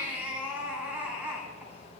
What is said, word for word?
(no speech)